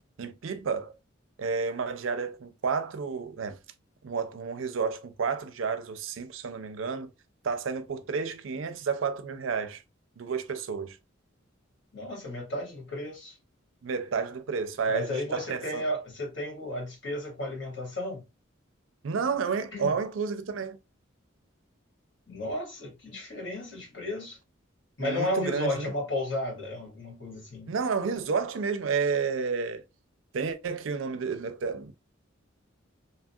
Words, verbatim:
Em Pipa, é uma diária com quatro, é, um, hot- um resort com quatro diárias ou cinco, se eu não me engano, tá saindo por três mil e quinhentos a quatro mil reais, duas pessoas, Nossa, metade do preço. metade do preço. Aí a Mas gente aí está você tem pensando, a, você tem o- a despesa com alimentação? não, é um, é um inclusive também, Nossa, que diferença de preço. Mas não é um muito grande, resort, é né? uma pousada, é alguma coisa assim. Não, é um resort mesmo. É... Tem aqui o nome dele, até.